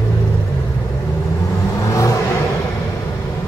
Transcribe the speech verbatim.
(no speech)